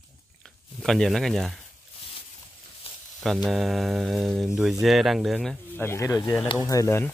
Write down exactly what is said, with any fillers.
Còn nhiều lắm cả nhà. Còn uh, đuôi dê đang đứng đấy. Tại vì cái đuôi dê nó cũng hơi lớn.